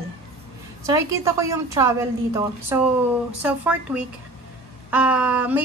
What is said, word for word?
So, nakikita ko yung travel dito. So, sa fourth week, uh, may